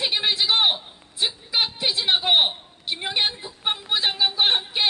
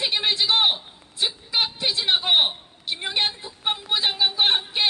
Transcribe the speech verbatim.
책임을 지고 즉각 퇴진하고 김용현 국방부 장관과 함께